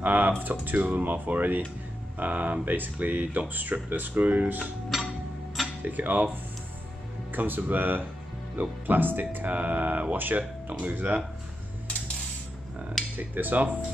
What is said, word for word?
Uh, I've took two of them off already. Um, basically, don't strip the screws. Take it off. It comes with a little plastic uh, washer. Don't lose that. Uh, take this off.